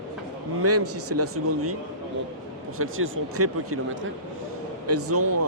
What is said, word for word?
même si c'est la seconde vie, bon, pour celles-ci elles sont très peu kilométrées, elles ont